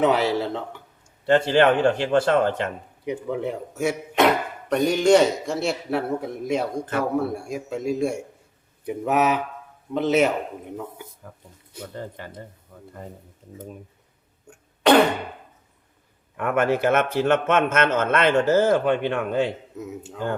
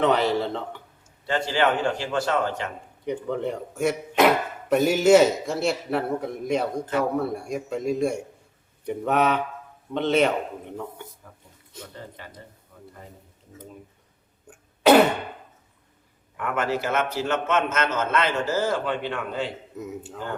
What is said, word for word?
หน่อยแล้วเนาะแต่สิแล้วอยู่ดอกเฮ็ดบ่เซาอาจารย์เฮ็ดบ่แล้วเฮ็ด ไปเรื่อยๆคันเฮ็ดนั่นมันก็แล้วคือเก่ามันน่ะเฮ็ดไปเรื่อยๆจนว่ามันแล้วพุ่นเนาะครับผมก็เด้ออาจารย์เด้อขอไทยนี่เป็นเรื่องนึง อ่าบัดนี้ก็รับชินรับพรผ่านออนไลน์โลดเด้อพ่อพี่น้องเอ้ยอืม